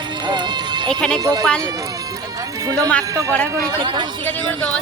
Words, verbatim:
এখানে গোপাল ধুলো মাখতো, গড়াগড়ি খেত।